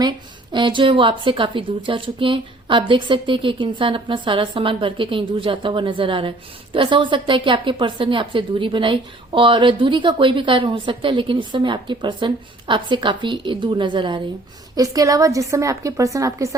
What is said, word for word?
में जो है वो आपसे काफी दूर जा चुके हैं। आप देख सकते हैं कि एक इंसान अपना सारा सामान भर के कहीं दूर जाता हुआ नजर आ रहा है। तो ऐसा हो सकता है कि आपके पर्सन ने आपसे दूरी बनाई, और दूरी का कोई भी कारण हो सकता है, लेकिन इस समय आपके पर्सन आपसे काफी दूर नजर आ रहे हैं। इसके अलावा जिस समय आपके पर्सन आपके साथ